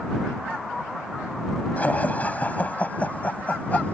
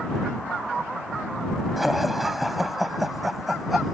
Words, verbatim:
(no speech)